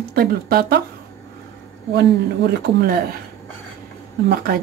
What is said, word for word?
طيب البطاطا ونوريكم المقادير.